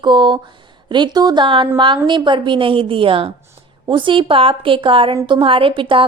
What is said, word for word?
को ऋतुदान मांगने पर भी नहीं दिया। उसी पाप के कारण तुम्हारे पिता